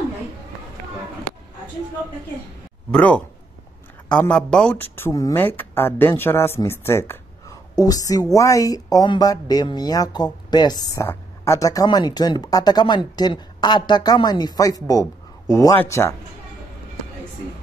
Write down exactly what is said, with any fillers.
Bro, I'm about to make a dangerous mistake. Usiwahi omba dem yako pesa. Hata kama ni twenty, hata kama ni ten, hata kama ni five bob. Wacha. I see.